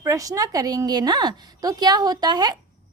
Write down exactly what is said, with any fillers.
प्रश्न करेंगे ना तो क्या होता है,